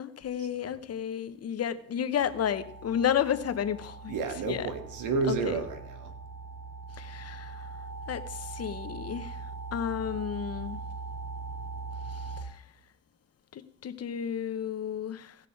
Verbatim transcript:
Okay, okay. You get, you get like, none of us have any points. Yeah, no yet. points. Zero, okay. zero right now. Let's see. Um. Do, do, do.